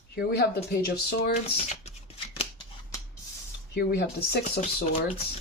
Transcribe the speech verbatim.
Here we have the Page of Swords. Here we have the Six of Swords.